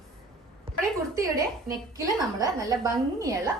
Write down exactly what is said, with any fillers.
ഈ കുർത്തിയുടെ നെക്കില് നമ്മള് നല്ല ഭംഗിയുള്ള